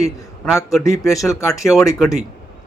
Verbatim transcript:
અને આ કઢી સ્પેશિયલ કાઠિયાવાડી કઢી